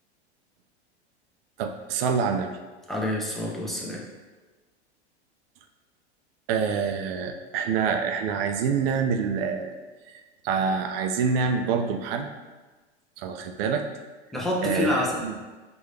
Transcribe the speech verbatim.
طب صلى على النبي. عليه الصلاة والسلام. آه، احنا احنا عايزين نعمل آه، آه، عايزين نعمل برضه محل، واخد بالك؟ نحط فيه آه، العسل.